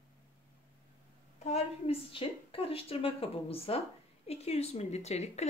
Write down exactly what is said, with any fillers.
Tarifimiz için karıştırma kabımıza iki yüz mililitrelik